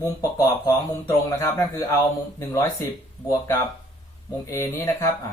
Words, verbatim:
มุมประกอบของมุมตรงนะครับนั่นคือเอามุมหนึ่งร้อยสิบบวกกับมุม A นี้นะครับ